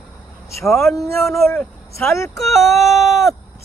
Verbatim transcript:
천년을 살 것.